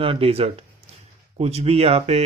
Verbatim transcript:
desert, कुछ भी यहाँ पे